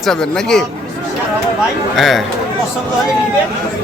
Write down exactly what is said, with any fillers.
যাবেন নাকি? হ্যাঁ, পছন্দ হলে নিবেন।